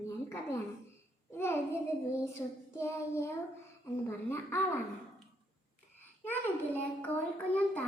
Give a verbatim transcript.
ഞാൻ കഥയാണ്. ഇത് എഴുതിയത് വി സുത്യയേവ് എന്ന് പറഞ്ഞ ആളാണ്. ഞാനിതിലെ കോഴിക്കുഞ്ഞും